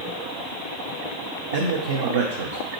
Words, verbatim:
Then there came a retro.